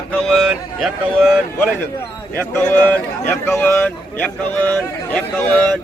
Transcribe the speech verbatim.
एकावन्न एकावन्न बोलायचं एकावन्न एकावन्न एकावन्न एकावन्न